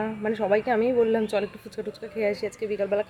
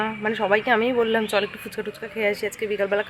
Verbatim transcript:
মানে সবাইকে আমিই বললাম চল একটু ফুচকা টুচকা খেয়ে আসি আজকে বিকালবেলা